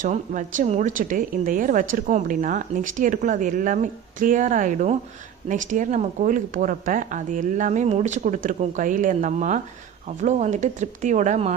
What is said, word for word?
வச்சு முடிச்சுட்டு இந்த இயர் வச்சுருக்கோம் அப்படின்னா நெக்ஸ்ட் இயருக்குள்ளே அது எல்லாமே கிளியர் ஆகிடும். நெக்ஸ்ட் இயர் நம்ம கோயிலுக்கு போகிறப்ப அது எல்லாமே முடிச்சு கொடுத்துருக்கோம் கையில் அந்த அம்மா. அவ்வளோ வந்துட்டு திருப்தியோட